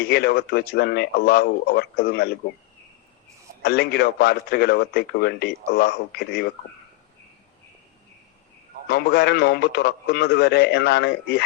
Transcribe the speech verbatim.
ഇഹ ലോകത്ത് വെച്ച് തന്നെ അള്ളാഹു അവർക്കത് നൽകും, അല്ലെങ്കിലോ പാരത്രിക ലോകത്തേക്ക് വേണ്ടി അള്ളാഹു കരുതി വെക്കും. നോമ്പുകാരൻ നോമ്പ് തുറക്കുന്നത് വരെ എന്നാണ് ഈ